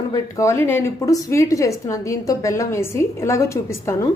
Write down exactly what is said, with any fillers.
పెట్టుకోవాలి. నేను ఇప్పుడు స్వీట్ చేస్తున్నాను, దీంతో బెల్లం వేసి ఎలాగో చూపిస్తాను.